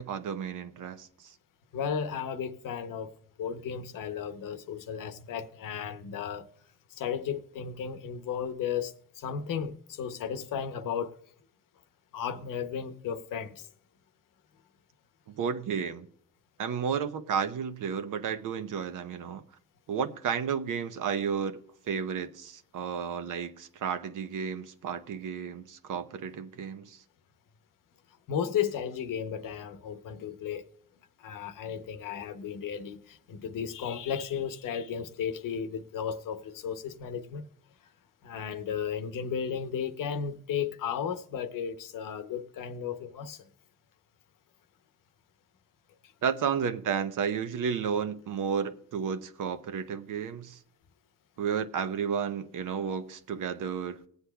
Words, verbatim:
other main interests? Well, I'm a big fan of board games. I love the social aspect and the strategic thinking involved. There's something so satisfying about outmaneuvering your friends. Board game. I'm more of a casual player, but I do enjoy them, you know. What kind of games are your favorites? Uh, like strategy games, party games, cooperative games? Mostly strategy game, but I am open to play uh, anything. I have been really into these complex hero style games lately with lots of resources management and uh, engine building. They can take hours, but it's a good kind of immersion. That sounds intense. I usually lean more towards cooperative games where everyone, you know, works together.